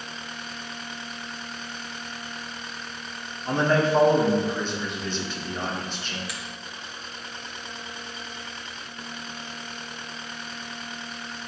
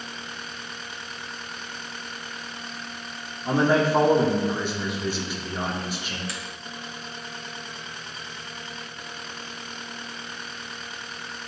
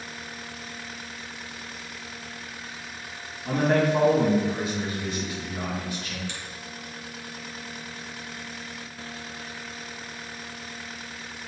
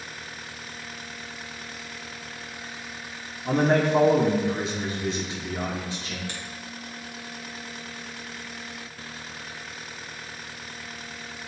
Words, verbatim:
On the night following the prisoner's visit to the audience chamber,